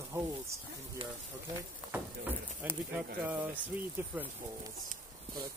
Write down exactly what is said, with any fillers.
holes in here, okay? And we cut uh, three different holes. But